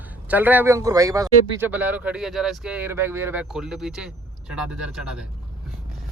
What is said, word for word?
चल रहे हैं अभी अंकुर भाई के पास। ये पीछे बोलेरो खड़ी है, जरा इसके एयरबैग वेयरबैग खोल ले, पीछे चढ़ा दे, जरा चढ़ा दे।